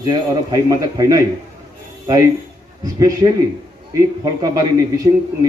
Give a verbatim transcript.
যে ওরা ফাইভ মাঝে খাই নাই তাই স্পেশালি এই ফলকাবাড়ি বিশেষ